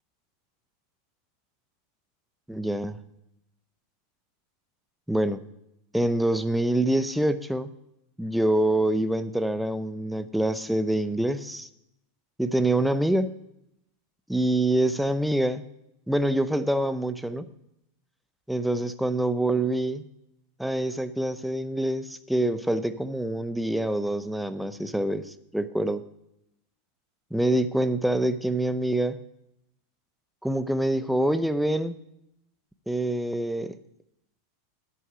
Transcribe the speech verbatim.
Ya. Bueno, en dos mil dieciocho yo iba a entrar a una clase de inglés y tenía una amiga y esa amiga, bueno, yo faltaba mucho, ¿no? Entonces cuando volví a esa clase de inglés, que falté como un día o dos nada más esa vez, recuerdo, me di cuenta de que mi amiga como que me dijo, oye, ven, eh,